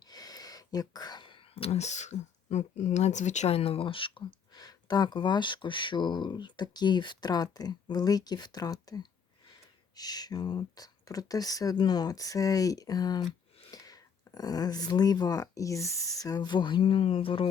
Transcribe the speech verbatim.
як ну, надзвичайно важко. Так важко, що такі втрати, великі втрати. Що от, проте все одно цей е, е, злива із вогню ворога.